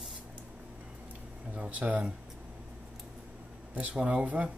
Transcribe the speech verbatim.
is I'll turn this one over.